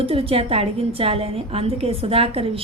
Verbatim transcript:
కూతురు చేత అడిగించాలని అందుకే సుధాకర్